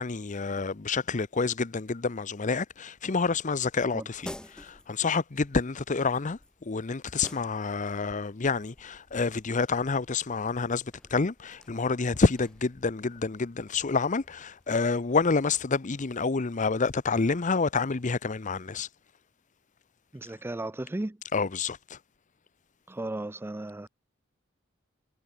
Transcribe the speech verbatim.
يعني آه، بشكل كويس جدا جدا مع زملائك. في مهارة اسمها الذكاء العاطفي، هنصحك جدا ان انت تقرا عنها وان انت تسمع آه، يعني آه، فيديوهات عنها وتسمع عنها ناس بتتكلم. المهارة دي هتفيدك جدا جدا جدا في سوق العمل. آه، وانا لمست ده بايدي من اول ما بدأت اتعلمها واتعامل بيها كمان مع الناس. الذكاء العاطفي. اه بالظبط. خلاص انا